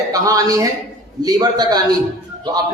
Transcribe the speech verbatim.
कहाँ आनी है? लीवर तक आनी है। तो अपने